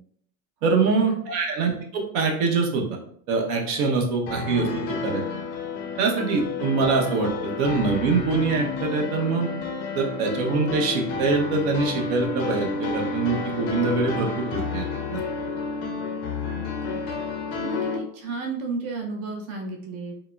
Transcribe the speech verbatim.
तर मग काय आहे ना, की तो पॅकेजच होता. तर ॲक्शन असो, काही असो तो करायचा. त्यासाठी मला असं वाटतं, जर नवीन कोणी ॲक्टर आहे, तर मग जर त्याच्याकडून काही शिकता येईल, तर त्यांनी शिकायला पाहिजे. कारण की गोविंदाकडे भरपूर कृती आहेत. तुम्ही किती छान तुमचे अनुभव सांगितलेत.